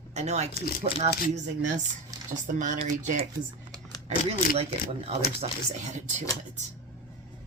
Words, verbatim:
I know I keep putting off using this, just the Monterey Jack, because I really like it when other stuff is added to it.